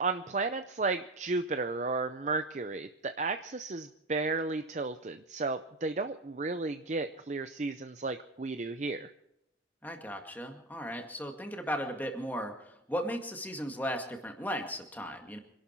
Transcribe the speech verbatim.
On planets like Jupiter or Mercury, the axis is barely tilted, so they don't really get clear seasons like we do here. I gotcha. All right. So thinking about it a bit more, what makes the seasons last different lengths of time? You know,